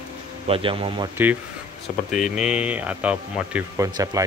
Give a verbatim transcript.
Buat yang mau modif seperti ini atau modif konsep lain